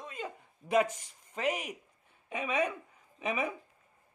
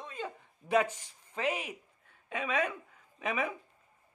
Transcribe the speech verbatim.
Hallelujah. That's faith. Amen. Amen.